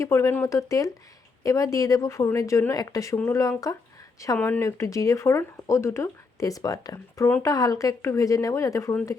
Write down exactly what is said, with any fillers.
পরিমাণ মতো তেল। এবার দিয়ে দেব ফোড়নের জন্য একটা শুকনো লঙ্কা, সামান্য একটু জিরে ফোড়ন ও দুটো তেজপাতা। ফোড়নটা হালকা একটু ভেজে নেব যাতে ফোড়ন থেকে